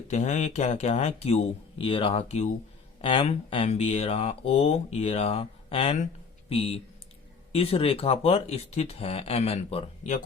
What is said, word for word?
देखते हैं ये क्या क्या है। क्यू ये रहा क्यू, एम एम भी ये रहा, ओ ये रहा, एन पी इस रेखा पर स्थित है एम एन पर या